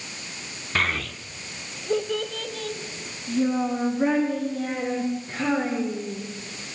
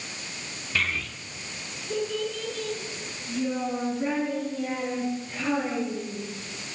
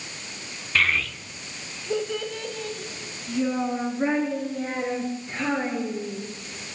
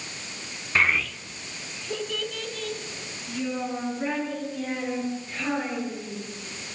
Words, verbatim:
You're running out of time.